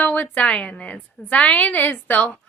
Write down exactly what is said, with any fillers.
know what Zion is. Zion is the